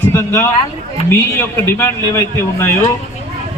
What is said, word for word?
ఖచ్చితంగా మీ యొక్క డిమాండ్లు ఏవైతే ఉన్నాయో